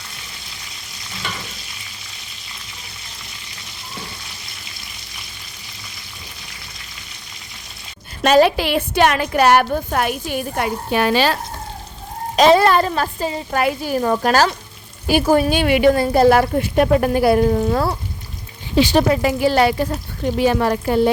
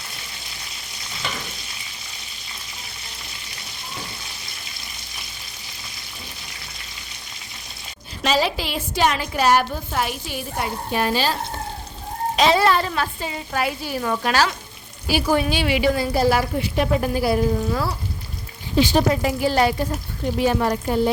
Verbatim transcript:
നല്ല ടേസ്റ്റാണ് crab fry ചെയ്ത് കഴിക്കാൻ. എല്ലാവരും മസ്റ്റ് ട്രൈ ചെയ്ത് നോക്കണം. ഈ കുഞ്ഞു വീഡിയോ നിങ്ങൾക്ക് എല്ലാവർക്കും ഇഷ്ടപ്പെട്ടെന്ന് കരുതുന്നു. ഇഷ്ടപ്പെട്ടെങ്കിൽ ലൈക്ക്, സബ്സ്ക്രൈബ് ചെയ്യാൻ മറക്കല്ലേ.